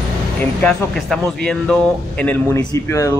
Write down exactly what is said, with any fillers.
el caso que estamos viendo en el municipio de